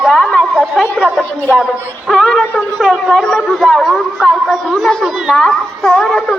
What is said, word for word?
रामाचा छत्रपती राम थोर तुमचे कर्म जुजाऊ काय कधी न सुटणार थोर